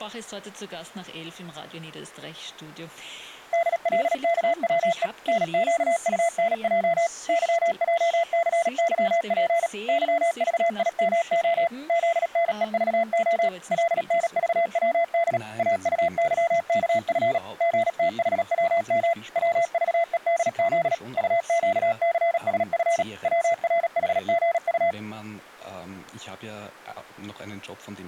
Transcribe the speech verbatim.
Gravenbach ist heute zu Gast nach elf im Radio Niederösterreich-Studio. Lieber Philipp Gravenbach, ich habe gelesen, Sie seien süchtig. Süchtig nach dem Erzählen, süchtig nach dem Schreiben. Ähm, die tut aber jetzt nicht weh, die Sucht, oder schon? Nein, ganz im Gegenteil. Die tut überhaupt nicht weh, die macht wahnsinnig viel Spaß. Sie kann aber schon auch sehr ähm, zehrend sein, weil wenn man, ähm, ich habe ja noch einen Job, von dem